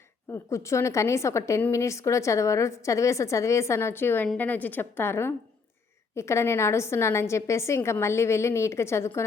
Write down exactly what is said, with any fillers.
కూర్చొని కనీసం ఒక టెన్ మినిట్స్ కూడా చదవరు. చదివేసా చదివేసాను వచ్చి వెంటనే వచ్చి చెప్తారు ఇక్కడ నేను అడుస్తున్నానని చెప్పేసి ఇంకా మళ్ళీ వెళ్ళి నీట్గా చదువుకొని